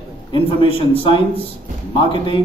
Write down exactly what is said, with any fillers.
information science, marketing,